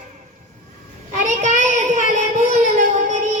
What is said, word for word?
अरे काय झाले, बोल लवकर.